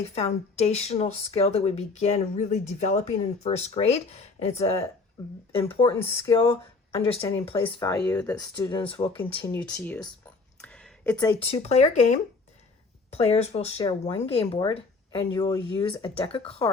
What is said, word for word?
a foundational skill that we begin really developing in first grade. And it's a important skill, understanding place value, that students will continue to use. It's a two-player game. Players will share one game board, and you will use a deck of cards